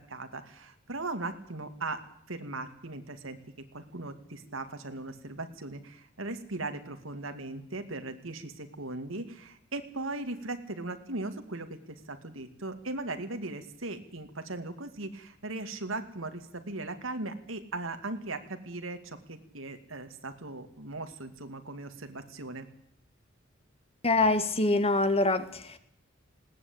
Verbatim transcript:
Prova un attimo a fermarti mentre senti che qualcuno ti sta facendo un'osservazione, respirare profondamente per dieci secondi e poi riflettere un attimino su quello che ti è stato detto e magari vedere se in, facendo così riesci un attimo a ristabilire la calma e a, anche a capire ciò che ti è eh, stato mosso, insomma, come osservazione. Ok, sì, no, allora